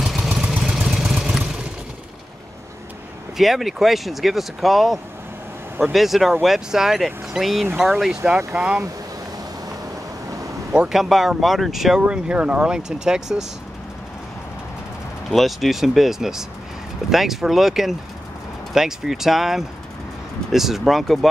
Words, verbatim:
If you have any questions, give us a call or visit our website at clean harleys dot com, or come by our modern showroom here in Arlington, Texas. Let's do some business. But thanks for looking. Thanks for your time. This is Bronco Bob.